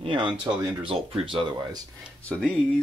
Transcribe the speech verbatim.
you know, until the end result proves otherwise. So these